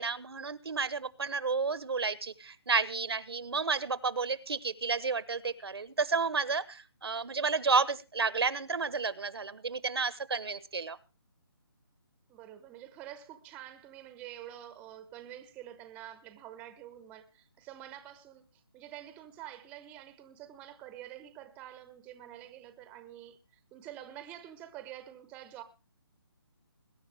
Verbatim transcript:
ना म्हणून ती माझ्या पप्पांना रोज बोलायची, "नाही, नाही." मग माझे पप्पा बोलले, "ठीक आहे, तिला जे वाटेल ते करेल." तसं मग माझं अ, म्हणजे मला जॉब लागल्यानंतर माझं लग्न झालं. म्हणजे मी त्यांना असं कन्विन्स केलं. बरोबर. म्हणजे खरंच खूप छान तुम्ही म्हणजे एवढं अ, कन्विन्स केलं त्यांना आपल्या भावना ठेवून मन असं मनापासून म्हणजे त्यांनी तुमचं ऐकलंही आणि तुमचं तुम्हाला करिअरही करता आलं म्हणजे म्हणायला गेलं तर आणि तुमचं लग्नही तुमचं करिअर तुमचा जॉब